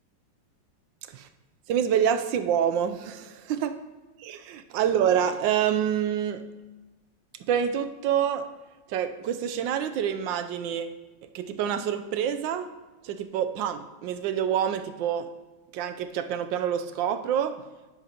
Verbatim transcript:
Se mi svegliassi uomo. Allora, ehm, prima di tutto, cioè, questo scenario te lo immagini che tipo è una sorpresa? Cioè tipo, pam, mi sveglio uomo e tipo che anche cioè, piano piano lo scopro?